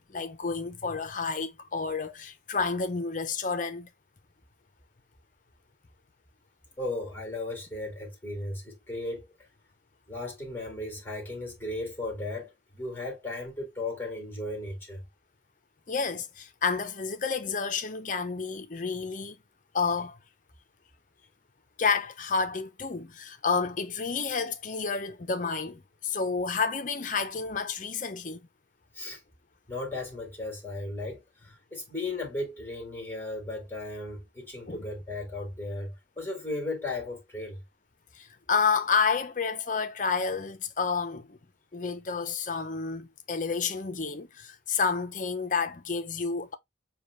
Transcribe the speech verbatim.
like going for a hike or uh, trying a new restaurant. Oh, I love a shared experience. It creates lasting memories. Hiking is great for that. You have time to talk and enjoy nature. Yes, and the physical exertion can be really uh, cat-hearted too. Um, it really helps clear the mind. So, have you been hiking much recently? Not as much as I like. It's been a bit rainy here, but I am itching to get back out there. What's your favorite type of trail? Uh, I prefer trials um, with uh, some elevation gain, something that gives you